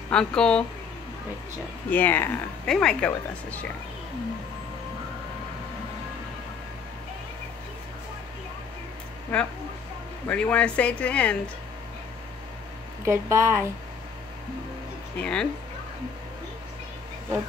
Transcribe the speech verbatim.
Uncle Richard. Yeah, they might go with us this year. Mm. Well, what do you want to say to the end? Goodbye. And? Goodbye.